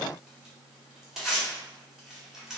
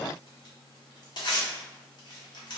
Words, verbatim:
(no speech)